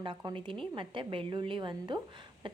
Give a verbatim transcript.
ಹಾಕೊಂಡಿದ್ದೀನಿ, ಮತ್ತು ಬೆಳ್ಳುಳ್ಳಿ ಒಂದು, ಮತ್ತು